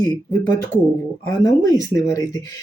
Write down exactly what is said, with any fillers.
випадково, а навмисне варити.